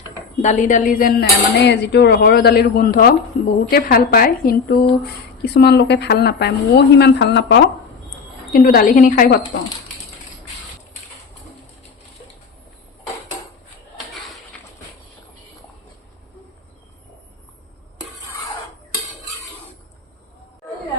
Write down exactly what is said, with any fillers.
দালি দালি যেন মানে যিটো ৰহৰ দালিৰ গোন্ধ বহুতে ভাল পায় কিন্তু কিছুমান লোকে ভাল নাপায় মও হিমান ভাল নাপাওঁ কিন্তু দালিখিনি খাই ভাল পাওঁ